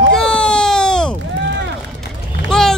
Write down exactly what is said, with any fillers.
Go!